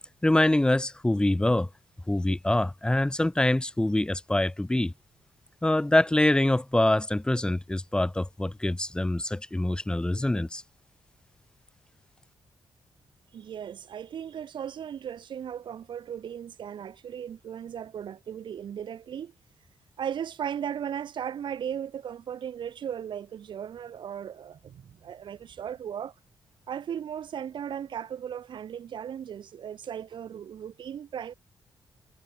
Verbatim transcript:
reminding us who we were, who we are, and sometimes who we aspire to be. Uh, that layering of past and present is part of what gives them such emotional resonance. Yes, I think it's also interesting how comfort routines can actually influence our productivity indirectly. I just find that when I start my day with a comforting ritual like a journal or uh, uh, like a short walk, I feel more centered and capable of handling challenges. It's like a ru- routine prime